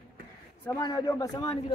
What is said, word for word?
Samani wajomba, samani.